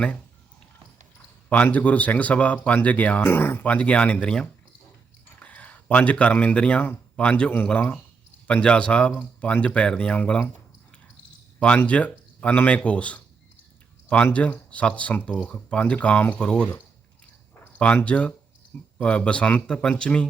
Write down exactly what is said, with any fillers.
ਨੇ ਪੰਜ ਗੁਰੂ ਸਿੰਘ ਸਭਾ, ਪੰਜ ਗਿਆਨ ਪੰਜ ਗਿਆਨ ਇੰਦਰੀਆਂ, ਪੰਜ ਕਰਮ ਇੰਦਰੀਆਂ, ਪੰਜ ਉਂਗਲਾਂ, ਪੰਜਾ ਸਾਹਿਬ, ਪੰਜ ਪੈਰ ਦੀਆਂ ਉਂਗਲਾਂ, ਪੰਜ ਅਨਮੇ ਕੋਸ, ਪੰਜ ਸਤ ਸੰਤੋਖ, ਪੰਜ ਕਾਮ ਕ੍ਰੋਧ, ਪੰਜ ਬਸੰਤ ਪੰਚਮੀ,